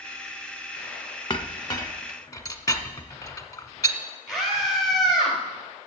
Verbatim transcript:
(no speech)